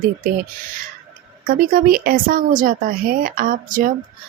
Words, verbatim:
देते हैं। कभी कभी ऐसा हो जाता है, आप जब